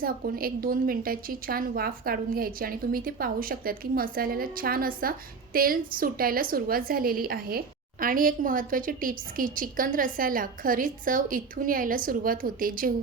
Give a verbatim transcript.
झाकून एक दोन मिनटाची छान वाफ काढून घ्यायची आणि तुम्ही ते पाहू शकतात की मसाल्याला छान असं तेल सुटायला सुरुवात झालेली आहे। आणि एक महत्त्वाची टिप्स की चिकन रसाला खरी चव इथून यायला सुरुवात होते जेव्हा